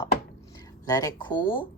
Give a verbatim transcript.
Let it cool.